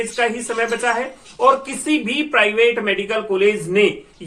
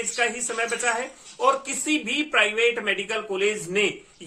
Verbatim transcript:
का ही समय बचा है और किसी भी प्राइवेट मेडिकल कॉलेज ने